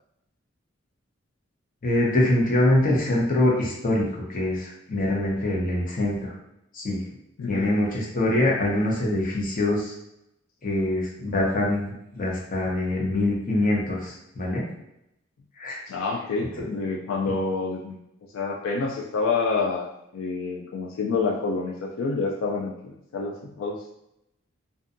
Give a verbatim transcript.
Eh, definitivamente el centro histórico, que es meramente el, el centro. Sí, tiene mucha historia. Hay unos edificios que es- datan de hasta de mil quinientos, ¿vale? Ah, ok. Ento- De cuando, o sea, apenas estaba eh, como haciendo la colonización, ya estaban aquí, ya los situados.